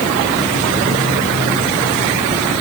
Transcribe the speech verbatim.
(no speech)